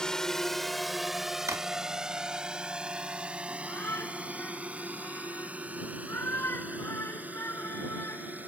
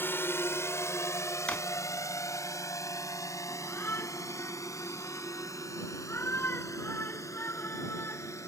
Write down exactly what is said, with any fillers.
(no speech)